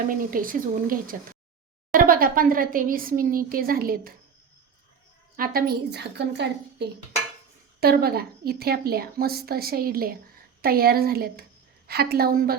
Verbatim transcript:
मिनिटे शिजवून घ्यायच्यात. तर बघा पंधरा ते वीस मिनिटे झालेत. आता मी झाकण काढते. तर बघा इथे आपल्या मस्त अशा इडल्या तयार झाल्यात. हात लावून बघा.